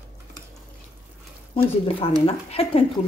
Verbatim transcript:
ونزيد الفانيله حتى نتو